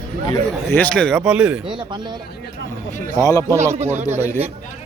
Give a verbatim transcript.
వేసలేదుగా పళ్ళు ఇది పాల పళ్ళ కోడి దూడ ఇది